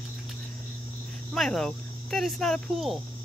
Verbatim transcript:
Milo, that is not a pool.